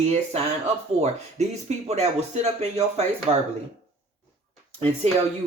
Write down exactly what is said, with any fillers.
sign up for. These people that will sit up in your face verbally and tell you